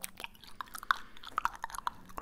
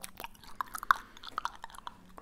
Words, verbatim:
(no speech)